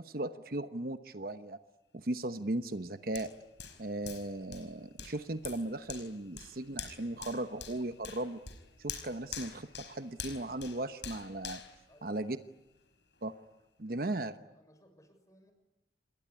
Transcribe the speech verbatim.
نفس الوقت فيه غموض شويه وفي سسبنس وذكاء. آه شفت انت لما دخل السجن عشان يخرج اخوه يهربه، شوف كان راسم الخطه لحد فين وعامل وشم على على جد دماغ.